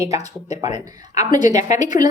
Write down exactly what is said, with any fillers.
কাজ করতে পারেন। আপনি যদি একাধিক